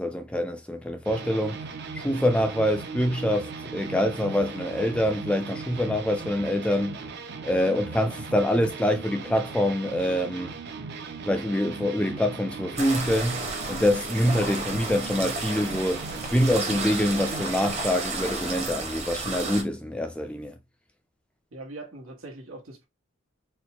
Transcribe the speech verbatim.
halt so, ein kleines, so eine kleine Vorstellung. Schufa-Nachweis, Bürgschaft, äh, Gehaltsnachweis von den Eltern, vielleicht noch Schufa-Nachweis von den Eltern äh, und kannst es dann alles gleich über die Plattform ähm, gleich über, über die Plattform zur Verfügung stellen. Und das nimmt halt den Vermietern schon mal viel so Wind aus den Segeln, was so Nachfragen über Dokumente angeht, was schon mal gut ist in erster Linie. Ja, wir hatten tatsächlich auch das